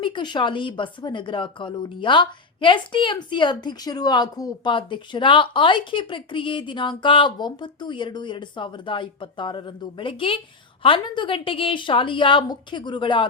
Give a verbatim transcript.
ಪ್ರಾಥಮಿಕ ಶಾಲೆ ಬಸವನಗರ ಕಾಲೋನಿಯ ಎಸ್ಟಿಎಂಸಿ ಅಧ್ಯಕ್ಷರು ಹಾಗೂ ಉಪಾಧ್ಯಕ್ಷರ ಆಯ್ಕೆ ಪ್ರಕ್ರಿಯೆ ದಿನಾಂಕ ಒಂಬತ್ತು ಎರಡು ಎರಡು ಸಾವಿರದ ಇಪ್ಪತ್ತಾರರಂದು ಬೆಳಗ್ಗೆ ಹನ್ನೊಂದು ಗಂಟೆಗೆ ಶಾಲೆಯ ಮುಖ್ಯ ಗುರುಗಳಾದ